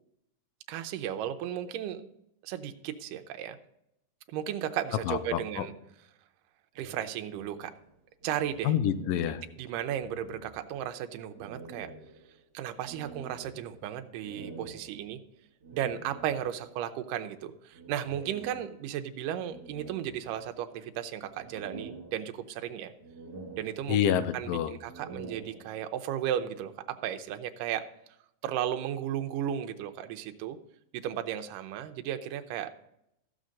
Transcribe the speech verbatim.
Kasih ya, walaupun mungkin sedikit sih ya, Kak, ya. Mungkin Kakak bisa Apa coba apa dengan kok? refreshing dulu, Kak. Cari deh Oh, gitu ya? titik di mana yang bener-bener Kakak tuh ngerasa jenuh banget kayak, "Kenapa sih aku ngerasa jenuh banget di posisi ini? Dan apa yang harus aku lakukan?" Gitu. Nah, mungkin kan bisa dibilang ini tuh menjadi salah satu aktivitas yang Kakak jalani dan cukup sering ya, dan itu mungkin Iya, akan bikin betul. Kakak menjadi kayak overwhelmed gitu loh, Kak. Apa ya istilahnya, kayak terlalu menggulung-gulung gitu loh, Kak, di situ, di tempat yang sama. Jadi akhirnya kayak